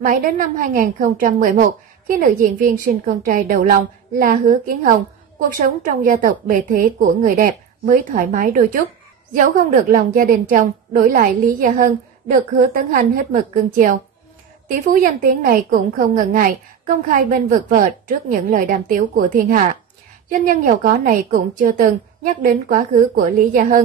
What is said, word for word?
Mãi đến năm hai nghìn không trăm mười một, khi nữ diễn viên sinh con trai đầu lòng là Hứa Kiến Hồng, cuộc sống trong gia tộc bề thế của người đẹp mới thoải mái đôi chút. Dẫu không được lòng gia đình chồng, đổi lại Lý Gia Hân được Hứa Tấn Hanh hết mực cưng chiều. Tỷ phú danh tiếng này cũng không ngần ngại công khai bênh vực vợ trước những lời đàm tiếu của thiên hạ. Doanh nhân giàu có này cũng chưa từng nhắc đến quá khứ của Lý Gia Hân.